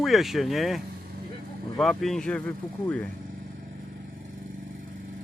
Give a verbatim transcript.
Wypukuje się, nie? Wapień się wypukuje.